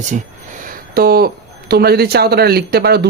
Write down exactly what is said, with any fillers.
তো তোমরা যদি চাও তাহলে লিখতে পারো।